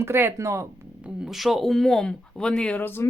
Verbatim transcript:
конкретно, що умом вони розуміють,